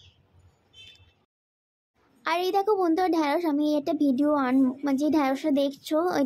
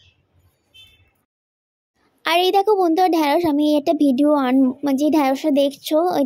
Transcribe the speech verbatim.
আর এই দেখো বন্ধুরা ঢ্যাঁড়স, আমি একটা ভিডিও অন যে ঢ্যাঁড়সটা দেখছো